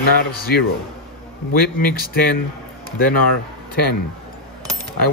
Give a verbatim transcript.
N A R zero. With mix ten, then R ten.